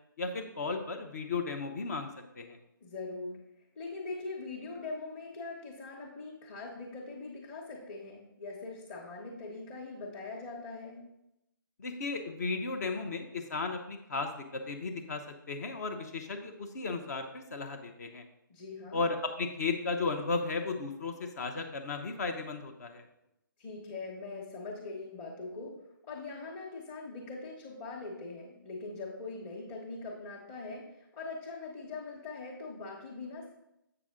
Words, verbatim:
या फिर कॉल पर वीडियो डेमो भी मांग सकते हैं। ज़रूर। लेकिन देखिए वीडियो डेमो में क्या किसान अपनी खास दिक्कतें भी दिखा सकते हैं या सिर्फ सामान्य तरीका ही बताया जाता है? देखिए, वीडियो डेमो में किसान अपनी खास दिक्कतें भी दिखा सकते हैं और विशेषज्ञ उसी अनुसार फिर सलाह देते हैं। जी हाँ, और अपने खेत का जो अनुभव है वो दूसरों से साझा करना भी फायदेमंद होता है। ठीक है, मैं समझ गई इन बातों को। और यहाँ ना किसान दिक्कतें छुपा लेते हैं, लेकिन जब कोई नई तकनीक अपनाता है और अच्छा नतीजा मिलता है तो बाकी भी ना